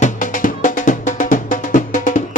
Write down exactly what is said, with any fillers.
(no speech)